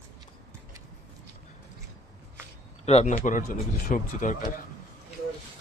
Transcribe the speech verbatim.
রান্না করার জন্য কিছু সবজি দরকার।